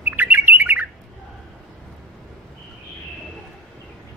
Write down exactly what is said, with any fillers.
(no speech)